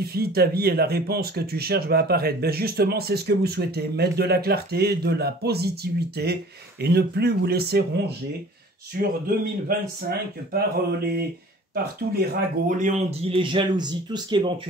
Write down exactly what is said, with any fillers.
ta vie et la réponse que tu cherches va apparaître. Ben justement, c'est ce que vous souhaitez, mettre de la clarté, de la positivité et ne plus vous laisser ronger sur deux mille vingt-cinq par, euh, les, par tous les ragots, les on-dit, les jalousies, tout ce qui est éventuel.